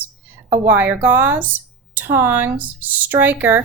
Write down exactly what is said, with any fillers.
a wire gauze, tongs, striker,